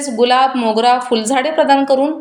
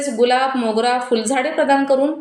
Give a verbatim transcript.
गुलाब, मोगरा, फुलझाडे प्रदान करून